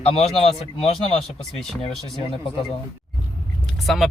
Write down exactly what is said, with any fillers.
А можна, вас, можна ваше посвідчення? Ви щось його не показали? Саме